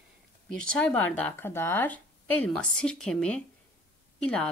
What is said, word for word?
bir çay bardağı kadar elma sirkemi ilave